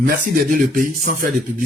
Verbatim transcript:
Merci d'aider le pays sans faire de publicité.